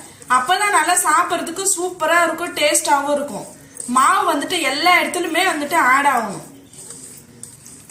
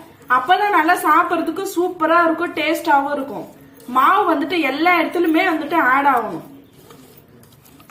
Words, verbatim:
அப்பதான் நல்லா சாப்பிட்றதுக்கு சூப்பரா இருக்கும், டேஸ்டாவும் இருக்கும். மாவு வந்துட்டு எல்லா இடத்துலயுமே வந்துட்டு ஆட் ஆகணும்.